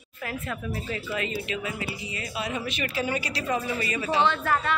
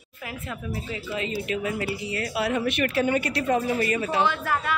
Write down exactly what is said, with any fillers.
Friends यहाँ पे मेरे को एक और यूट्यूबर मिल गई है और हमें शूट करने में कितनी प्रॉब्लम हुई है बताओ। बहुत ज़्यादा